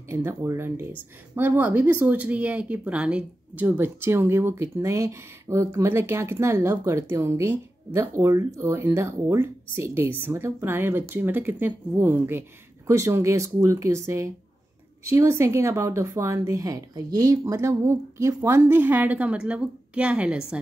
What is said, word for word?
In the olden days. मगर वो अभी भी सोच रही है कि पुराने जो बच्चे होंगे वो कितने मतलब क्या कितना लव करते होंगे the old in the old days, मतलब पुराने बच्चे मतलब कितने वो होंगे, खुश होंगे स्कूल के उससे। She was thinking about the fun they had. ये मतलब वो ये फन दे हैड का मतलब वो क्या है लेसन।